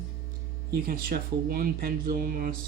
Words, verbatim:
You can shuffle one pendulum